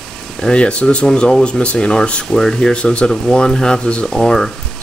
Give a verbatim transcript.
Uh, yeah, so this one is always missing an r squared here, so instead of one half, this is r